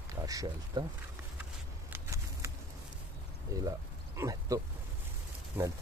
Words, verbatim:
a scelta e la metto nel